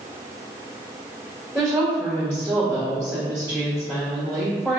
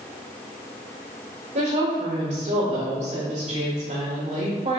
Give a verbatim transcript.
"There's hope for him still, though," said Miss Jane smilingly, "for